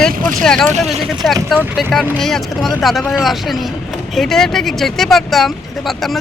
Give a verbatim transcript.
Wait করছি, এগারোটা বেজে গেছে, একটাও টেকার নেই। আজকে তোমাদের দাদাভাইও আসেনি। হেঁটে হেঁটে যেতে পারতাম যেতে পারতাম না